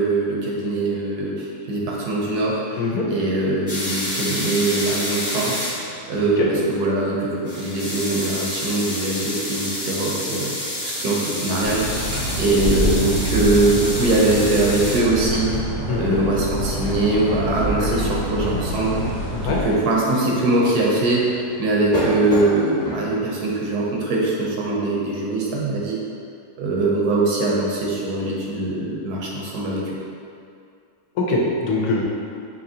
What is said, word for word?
le cabinet euh, du département du Nord Mmh. et euh, le cabinet La Maison de France. Euh, OK. Parce que voilà, ils peuvent proposer des rémunérations, des aides, et cetera pour euh, tout ce qui est entrepreneurial. Et euh, donc, euh, du coup, il y avait avec eux aussi. Euh, on va se renseigner, on va avancer sur le projet ensemble. Donc, Ouais. euh, pour l'instant, c'est que moi qui a fait, mais avec euh, voilà, les personnes que j'ai rencontrées, qui sont sûrement des, des juristes, à mon avis, euh, on va aussi avancer sur l'étude de, de marché ensemble avec eux. OK, donc, heu